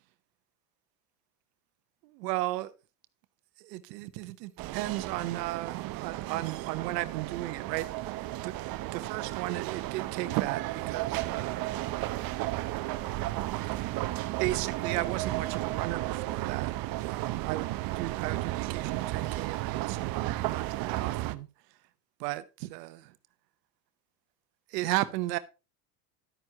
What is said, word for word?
Well, it it it it depends on, uh, on on on when I've been doing it, right? The the first one, it it did take that because, uh, basically, I wasn't much of a runner before that. Um, I would do I would do the occasional ten K every once in a while, not very often. But, uh, it happened that